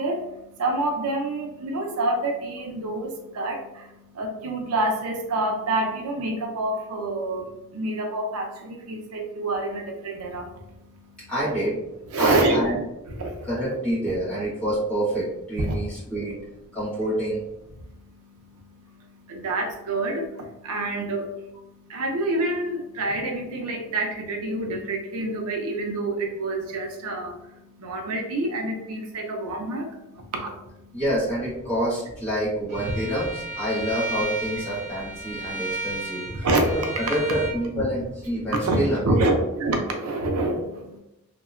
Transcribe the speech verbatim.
Some of them, you know, serve the tea in those cut uh, cute glasses cup that you know makeup of uh, made up of actually feels like you are in a different era. I did. I had correct tea there and it was perfect, creamy, sweet, comforting. That's good. And uh, have you even tried anything like that hit you differently in the way, even though it was just a normal tea and it feels like a warm hug? Yes, and it cost like one dirhams. I love how things are fancy and expensive. Products are simple and cheap and still amazing.